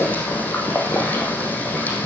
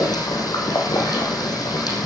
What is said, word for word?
(no speech)